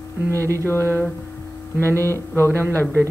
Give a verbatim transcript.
मेरी जो मैंने प्रोग्राम लाइब्रेरी